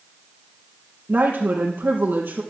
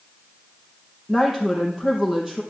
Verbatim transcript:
Knighthood and privilege